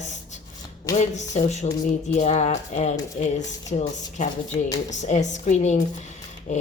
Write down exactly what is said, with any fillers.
with social media and is still scavenging, uh, screening